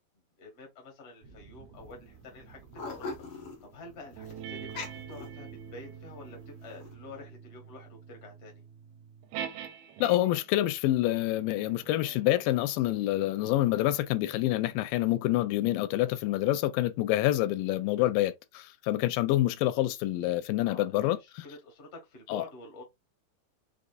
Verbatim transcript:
آآ بيبقى مثلًا الفيوم أو وادي الحيتان هي الحاجة بتبقى قريبة، طب هل بقى الحاجات اللي زي دي ممكن تقعد فيها بتبيت فيها والّا بتبقى اللي هو رحلة اليوم الواحد وبترجع تاني؟ لأ، هو المشكلة مش في ال م المشكلة مش في البيات، لإن أصلًا ال نظام المدرسة كان بيخلّينا إن إحنا أحيانًا ممكن نقعد يومين أو تلاتة في المدرسة، وكانت مجهزة بال بموضوع البيات، فما كانش عندهم مشكلة خالص في ال في إن أنا أبات آه، هي برّه. مشكلة أسرتك في البُعد آه. والقُرب.